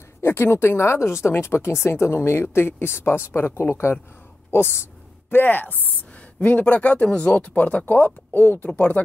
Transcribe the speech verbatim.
E aqui não tem nada, justamente para quem senta no meio ter espaço para colocar os pés. Vindo para cá temos outro porta-copo, outro porta